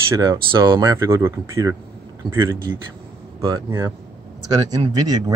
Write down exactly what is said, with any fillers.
shit out, so I might have to go to a computer computer geek. But yeah, it's got an NVIDIA